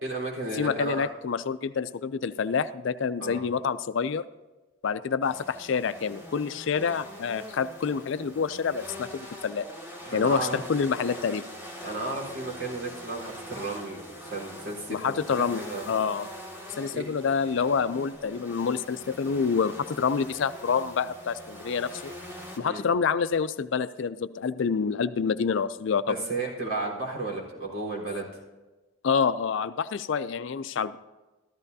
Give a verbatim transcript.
ايه الاماكن اللي في هناك؟ مكان اه هناك مشهور جدا اسمه كبده الفلاح، ده كان زي اه مطعم صغير. بعد كده بقى فتح شارع كامل، كل الشارع آه، خد كل المحلات اللي جوه الشارع بقت اسمها كبده الفلاح، يعني هو اشترى اه كل المحلات تقريبا. انا اعرف في مكان هناك اسمه محطة الرمل، سان سان ستيفانو محطه الرمل، كده. اه سان ستيفانو في ده اللي هو مول تقريبا من مول سان ستيفانو، ومحطه الرمل دي فيها ترام بقى بتاع اسكندريه نفسه. محطه مم. الرمل عامله زي وسط البلد كده بالظبط، قلب الم- قلب المدينه نفسه يعتبر. بس هي بتبقى على البحر ولا بتبقى جوه البلد؟ اه اه على البحر شويه، يعني هي مش على